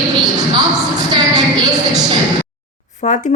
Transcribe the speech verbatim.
of sixth standard A section. Fatima